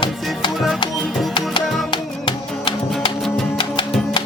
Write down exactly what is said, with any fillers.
sifu na kumtukuza Mungu.